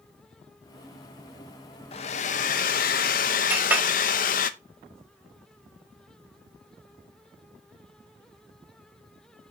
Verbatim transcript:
(no speech)